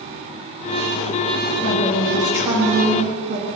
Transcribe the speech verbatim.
Now we're going to strongly flip